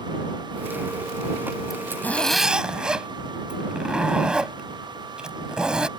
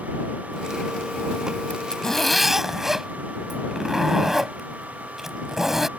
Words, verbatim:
(no speech)